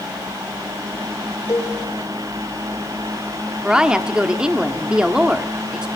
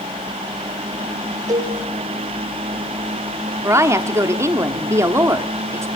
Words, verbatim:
For I have to go to England and be a lord.